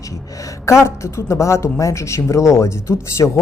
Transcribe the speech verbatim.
Карт тут набагато менше, ніж в Reload. Тут всього